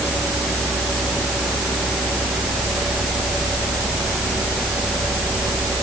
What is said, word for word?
(no speech)